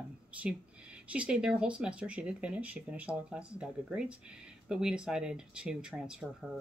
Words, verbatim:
Um, she she stayed there a whole semester. She did finish. She finished all her classes, got good grades, but we decided to transfer her